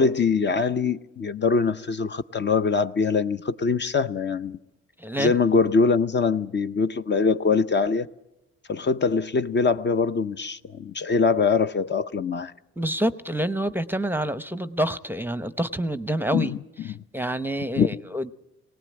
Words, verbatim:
كواليتي عالي يقدروا ينفذوا الخطة اللي هو بيلعب بيها، لأن الخطة دي مش سهلة يعني. زي ما جوارديولا مثلا بي- بيطلب لعيبة كواليتي عالية، فالخطة اللي فليك بيلعب بيها برضو مش مش أي لاعب يعرف يتأقلم معاها. بالظبط، لان هو بيعتمد على اسلوب الضغط، يعني الضغط من قدام قوي يعني.